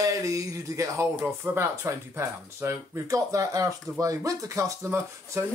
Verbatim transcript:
fairly easy to get hold of for about twenty pounds. So we've got that out of the way with the customer. So